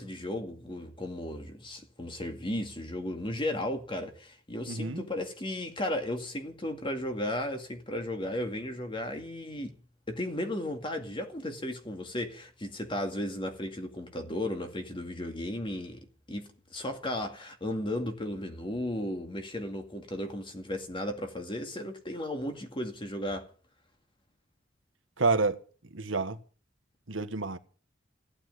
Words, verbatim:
de jogo como, como serviço, jogo no geral, cara. E eu sinto, Uhum. parece que, cara, eu sinto pra jogar, eu sinto pra jogar, eu venho jogar e eu tenho menos vontade. Já aconteceu isso com você? De você estar às vezes na frente do computador ou na frente do videogame e só ficar andando pelo menu, mexendo no computador como se não tivesse nada pra fazer, sendo que tem lá um monte de coisa pra você jogar. Cara, já, já demais.